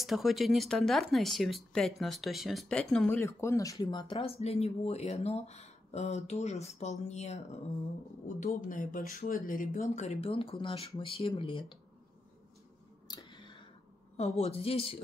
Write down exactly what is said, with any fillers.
Это хоть и не стандартная семьдесят пять на сто семьдесят пять, но мы легко нашли матрас для него, и оно э, тоже вполне э, удобное и большое для ребенка. Ребенку нашему семь лет. Вот здесь